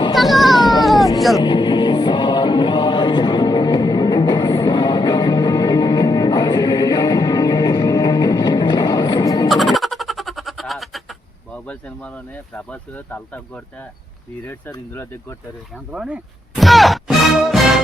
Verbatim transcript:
चलो బాహుబలి సినిమాలోనే ప్రభాస్ తల తగ్గొడతా ఈ రేట్ సార్ ఇందులో దిగ్గొట్టారు ఎంతలోనే